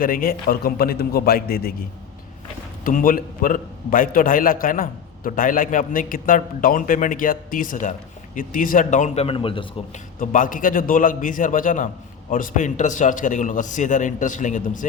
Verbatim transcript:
करेंगे और कंपनी तुमको बाइक दे देगी। तुम बोले पर बाइक तो ढाई लाख का है ना, तो ढाई लाख में आपने कितना डाउन पेमेंट किया, तीस हज़ार, ये तीस हज़ार डाउन पेमेंट बोलते हैं उसको। तो बाकी का जो दो लाख बीस हज़ार बचा ना, और उस पर इंटरेस्ट चार्ज करेंगे लोग, अस्सी हज़ार इंटरेस्ट लेंगे तुमसे।